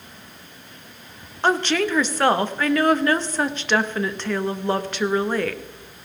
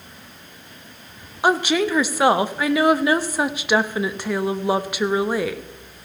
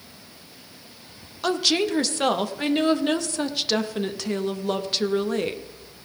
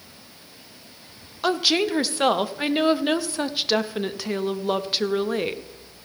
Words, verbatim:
Of Jane herself, I know of no such definite tale of love to relate.